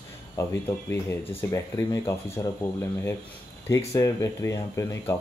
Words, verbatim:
अभी तक भी है। जैसे बैटरी में काफ़ी सारा प्रॉब्लम है, ठीक से बैटरी यहाँ पे नहीं, काफ़ी